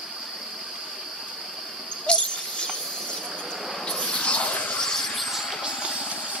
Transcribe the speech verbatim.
(no speech)